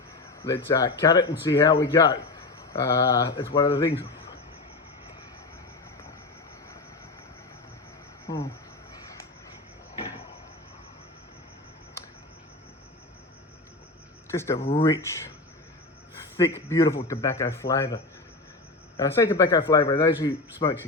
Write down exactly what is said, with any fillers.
let's uh, cut it and see how we go. Uh, it's one of the things. Hmm. Just a rich, thick, beautiful tobacco flavour. And I say tobacco flavour, those who smoke